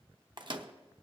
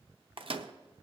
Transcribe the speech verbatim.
(no speech)